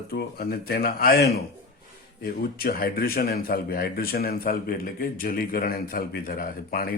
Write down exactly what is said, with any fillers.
હતો અને તેના આયનો એ ઉચ્ચ હાઇડ્રેશન એન્થાલ્પી હાઇડ્રેશન એન્થાલ્પી એટલે કે જલીકરણ એન્થાલ્પી ધરાવે છે. પાણી